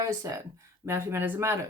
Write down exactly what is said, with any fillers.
person, men jag menar, as a matter